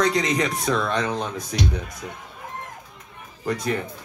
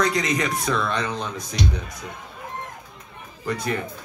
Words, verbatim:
break any hips, sir. I don't want to see that. So. But yeah.